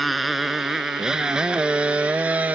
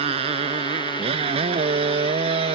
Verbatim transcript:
(no speech)